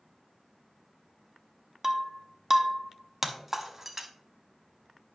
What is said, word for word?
(no speech)